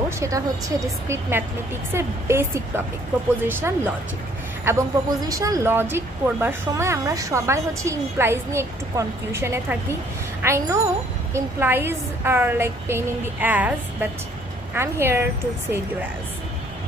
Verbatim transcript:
সেটা হচ্ছে discrete ম্যাথমেটিক্সের basic topic propositional logic. এবং প্রপোজিশনাল লজিক পড়বার সময় আমরা সবাই হচ্ছে ইমপ্লাইজ নিয়ে একটু কনফিউশনে থাকি। I know implies are like pain in the ass, but I'm here to save your ass.